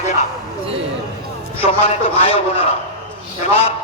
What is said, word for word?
সম্মানিত ভাই ও বোনেরা, এবার